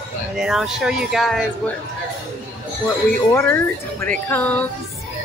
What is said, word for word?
And then I'll show you guys what what we ordered when it comes.